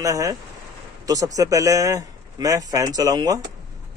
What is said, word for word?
है तो सबसे पहले मैं फैन चलाऊंगा।